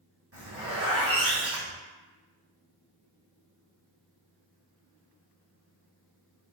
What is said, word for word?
(no speech)